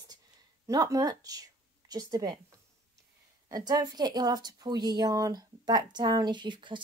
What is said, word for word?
Not much, just a bit. And don't forget you'll have to pull your yarn back down if you've cut